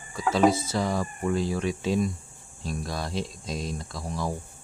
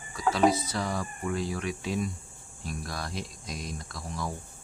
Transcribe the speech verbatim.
katalis sa polyurethane hinggahi ay nakahungaw.